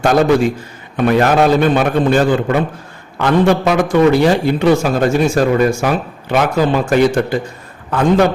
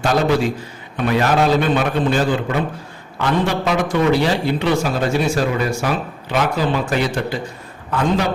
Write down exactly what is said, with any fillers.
தளபதி நம்ம யாராலுமே மறக்க முடியாத ஒரு படம். அந்த படத்தோடைய intro song Rajini சாரோடைய song Rakkamma கையை தட்டு. அந்த